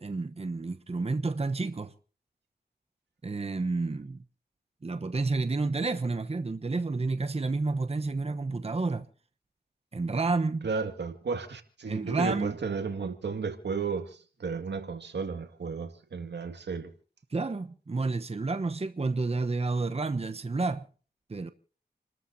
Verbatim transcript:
en, en instrumentos tan chicos. Em, la potencia que tiene un teléfono, imagínate, un teléfono tiene casi la misma potencia que una computadora. En RAM, Claro, tal cual. Sí, en viste que puedes RAM, tener un montón de juegos de alguna consola de juegos en el celu. claro. Bueno, el celular no sé cuánto ya ha llegado de RAM ya el celular, pero